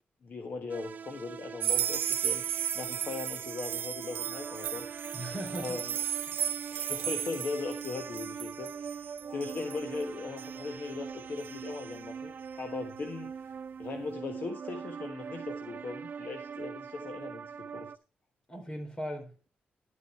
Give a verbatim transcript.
wie auch immer die darauf gekommen sind, einfach morgens aufzustehen, nach dem Feiern und zu sagen, heute laufe ich einen Halbmarathon. ähm, das habe ich schon sehr, sehr oft gehört, diese Geschichte. Dementsprechend wollte ich mir, äh, habe ich mir gedacht, okay, das will ich auch mal gerne machen, aber bin rein motivationstechnisch noch nicht dazu gekommen. Vielleicht äh, wird sich das noch ändern in Zukunft. Auf jeden Fall.